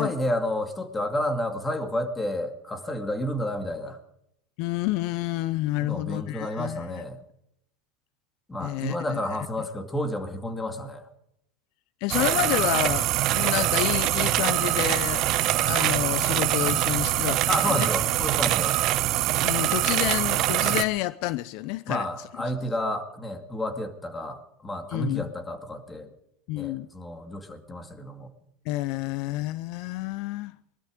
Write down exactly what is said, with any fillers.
ぱりね、あの、人ってわからんなと、最後こうやってあっさり裏切るんだな、みたいなうーん、なるほどのを勉強になりましたね。ね。まあ、今だから話せますけど、当時はもう凹んでましたね。え、それまでは、なんかいい、いい感じで、あの、仕事を一緒にしてたんであ、すか？そうなんですよ。そういう感じで。うん、突然、突然やったんですよね、彼。まあ、相手がね、上手やったか、まあ、う狸やっん、たかとかって、うね、ん。その上司は言ってましたけども。ええ